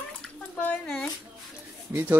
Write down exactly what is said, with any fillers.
Con bơi này. Bí thư